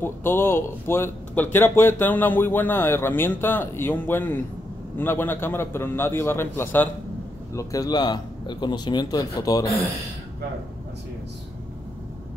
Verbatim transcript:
todo puede, cualquiera puede tener una muy buena herramienta y un buen, una buena cámara, pero nadie va a reemplazar lo que es la, el conocimiento del fotógrafo. Claro, así es.